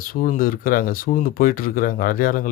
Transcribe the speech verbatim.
சூழ்ந்து இருக்கிறாங்க, சூழ்ந்து போயிட்டு இருக்கிறாங்க. அடையாளங்கள்